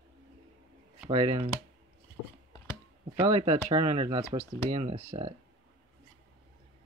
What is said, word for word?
fighting. I felt like that Charmander is not supposed to be in this set.